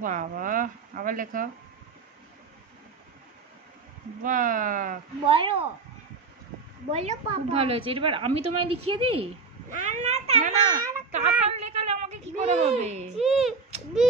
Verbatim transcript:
বাবা আবার লেখো বাহ বলো বলো পাপা ভালো হয়েছে এবার আমি তোমায় লিখিয়ে দিই না না না তারপর লেখালে আমাকে কি করে হবে